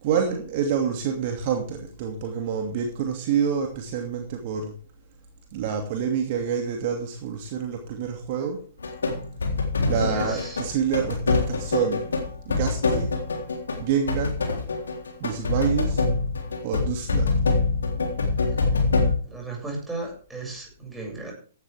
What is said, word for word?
¿Cuál es la evolución de Haunter? Este es un Pokémon bien conocido, especialmente por la polémica que hay detrás de su evolución en los primeros juegos. Las posibles respuestas son Gastly, Gengar, Dusmayus o Dusknoir. La respuesta es Gengar.